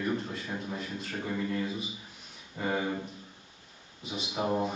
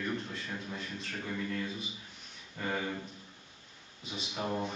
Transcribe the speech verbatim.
Jutro, święto Najświętszego imienia Jezus, zostało